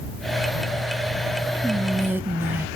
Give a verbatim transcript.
Midnight.